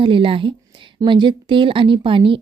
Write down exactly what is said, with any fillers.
झालेलं आहे, म्हणजे तेल आणि पाणी